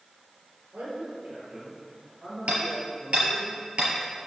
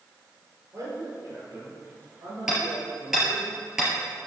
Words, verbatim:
Hi there, Captain. I'm not yet home,